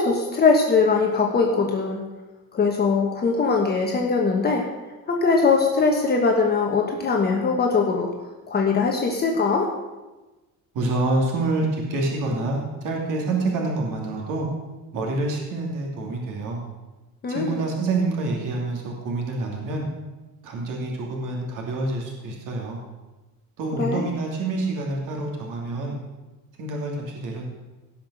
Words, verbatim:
저 스트레스를 많이 받고 있거든. 그래서 궁금한 게 생겼는데 학교에서 스트레스를 받으면 어떻게 하면 효과적으로 관리를 할 수 있을까? 우선 숨을 깊게 쉬거나 짧게 산책하는 것만으로도 머리를 식히는 데 도움이 돼요. 친구나 음, 선생님과 얘기하면서 고민을 나누면 감정이 조금은 가벼워질 수도 있어요. 또 그래. 운동이나 취미 시간을 따로 정하면 생각을 잠시 내려놓고